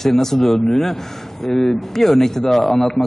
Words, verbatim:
nasıl döndüğünü bir örnekte daha anlatmak